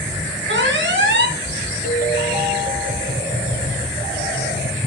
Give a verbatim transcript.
(no speech)